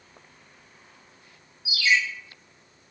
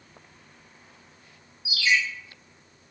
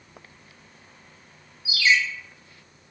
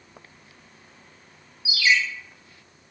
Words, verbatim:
(no speech)